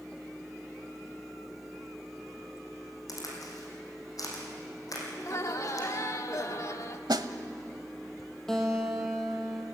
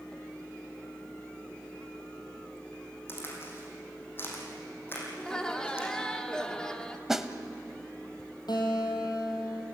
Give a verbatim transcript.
(no speech)